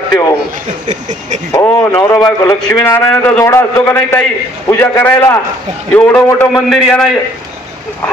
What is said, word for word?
हो नवरा बायको लक्ष्मीनारायणाचा जोडा असतो का नाही ताई पूजा करायला? एवढं मोठं मंदिर या नाही